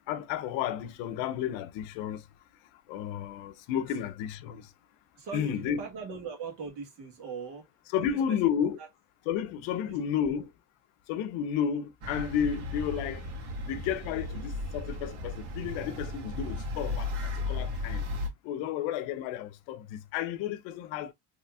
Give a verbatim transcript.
Al- alcohol addiction, gambling addictions, uh, smoking addictions. So if the They, partner don't know about all these things, or some this people person know, that some people some people relationship, know, some people know, and they they were like they get married to this certain person person feeling that this person is going to stop at a particular time. Oh, don't worry, when I get married I will stop this, and you know this person has